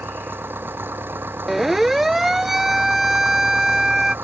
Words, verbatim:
(no speech)